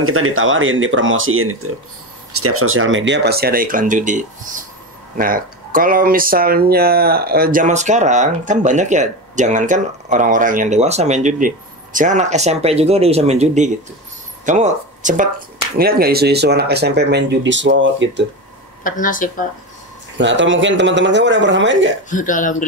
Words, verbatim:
Kita ditawarin, dipromosiin itu. Setiap sosial media pasti ada iklan judi. Nah, kalau misalnya eh, zaman sekarang kan banyak ya, jangankan orang-orang yang dewasa main judi. Sekarang anak S M P juga udah bisa main judi gitu. Kamu sempat ngeliat nggak isu-isu anak S M P main judi slot gitu? Pernah sih, Pak. Nah, atau mungkin teman-teman kamu udah pernah main nggak? Udah, alhamdulillah.